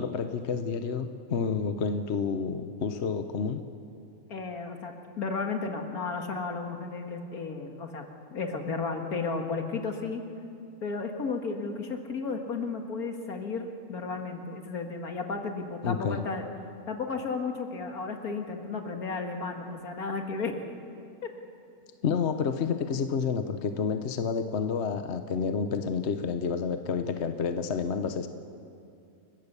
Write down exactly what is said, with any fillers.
¿Lo practicas diario o en tu uso común? Eh, o sea, verbalmente no, no, no, yo no hablo con gente, eh, o sea, eso, verbal, pero por escrito sí, pero es como que lo que yo escribo después no me puede salir verbalmente, ese es el tema, y aparte, tipo, Ok. tampoco está, tampoco ayuda mucho que ahora estoy intentando aprender alemán, o sea, nada que ver. No, pero fíjate que sí funciona porque tu mente se va adecuando a, a tener un pensamiento diferente y vas a ver que ahorita que aprendas alemán vas a